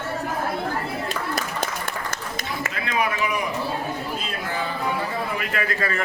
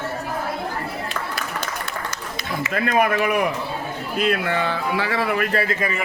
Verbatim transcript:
ಧನ್ಯವಾದಗಳು ಈ ನಗರದ ವೈದ್ಯಾಧಿಕಾರಿಗಳು.